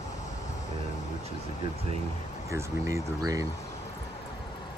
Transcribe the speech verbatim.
and which is a good thing because we need the rain.